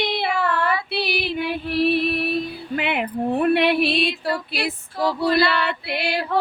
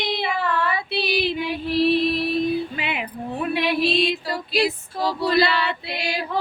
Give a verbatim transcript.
आती नहीं, मैं हूँ नहीं तो किसको बुलाते हो।